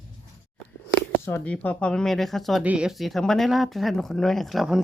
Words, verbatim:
สวัสดีพ่อพ่อแม่แม่ด้วยครับสวัสดี เอฟ ซี ทั้งบ้านในลาดทุกท่านทุกคนด้วยนะครับ